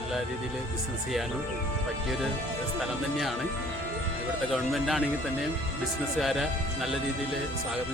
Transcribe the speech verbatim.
നല്ല രീതിയിൽ ബിസിനസ് ചെയ്യാനും പറ്റിയൊരു സ്ഥലം തന്നെയാണ്. ഇവിടുത്തെ ഗവൺമെൻറ് ആണെങ്കിൽ തന്നെയും ബിസിനസ്സുകാരെ നല്ല രീതിയിൽ സ്വാഗതം